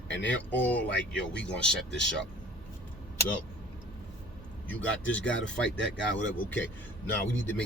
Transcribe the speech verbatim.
And they're all like, yo, we gonna set this up. So, you got this guy to fight that guy, whatever, okay. Now, we need to make